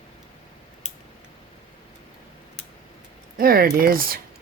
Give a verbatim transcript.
There it is.